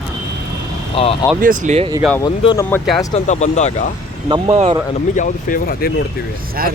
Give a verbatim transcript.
Obviously ಈಗ ಒಂದು ನಮ್ಮ ಕ್ಯಾಸ್ಟ್ ಅಂತ ಬಂದಾಗ ನಮ್ಮ ನಮಗೆ ಯಾವ್ದು ಫೇವರ್ ಅದೇ ನೋಡ್ತೀವಿ.